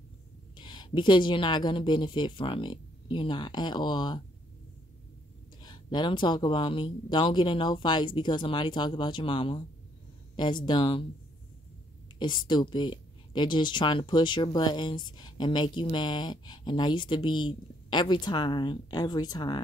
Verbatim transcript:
Because you're not going to benefit from it. You're not at all. Let them talk about me. Don't get in no fights because somebody talked about your mama. That's dumb. It's stupid. They're just trying to push your buttons and make you mad. And I used to be every time, every time.